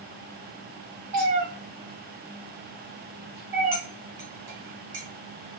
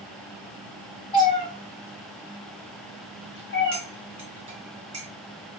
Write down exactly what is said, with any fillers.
(no speech)